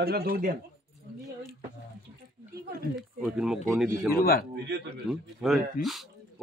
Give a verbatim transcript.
ওই মোক গনি দিছে